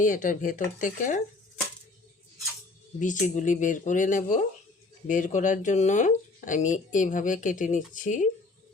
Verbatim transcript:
এটার ভেতর থেকে বিচিগুলি বের করে নেব। বের করার জন্য আমি এভাবে কেটে নিচ্ছি।